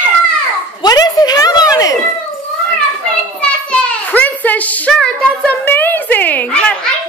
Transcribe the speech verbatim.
What does it have on it? Princesses. Princess shirt. That's amazing. I, I